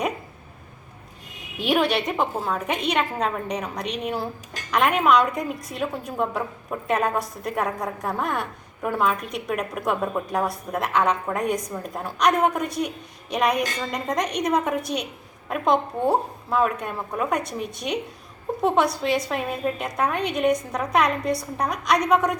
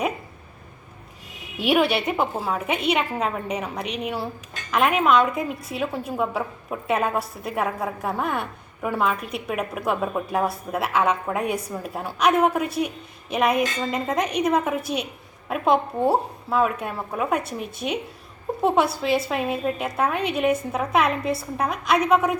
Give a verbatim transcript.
ఈరోజు అయితే పప్పు మామిడికాయ ఈ రకంగా వండాను. మరి నేను అలానే మామిడికాయ మిక్సీలో కొంచెం కొబ్బరి పొట్టు ఎలాగ వస్తుంది గరం గరంగా రెండు మాటలు తిప్పేటప్పుడు కొబ్బరి పొట్టులా వస్తుంది కదా, అలా కూడా వేసి వండుతాను. అది ఒక రుచి. ఇలా వేసి వండాను కదా, ఇది ఒక రుచి. మరి పప్పు మామిడికాయ ముక్కలు పచ్చిమిర్చి ఉప్పు పసుపు వేసి పై మీద పెట్టేస్తామా, విజిల్ వేసిన తర్వాత తాలింపు వేసుకుంటామా, అది ఒక రుచి.